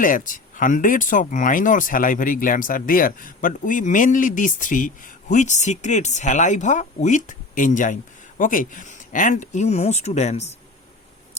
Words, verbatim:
latch, hundreds of minor salivary glands are there, but we mainly these three which secrete saliva with enzyme. Okay, and you know students,